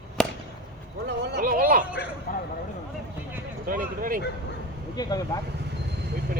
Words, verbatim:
Wala, wala. Wala, wala. Good running, good running. Okay, come back. Wait for